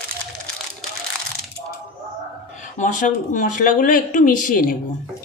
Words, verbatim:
মশলা মশলাগুলো একটু মিশিয়ে নেব।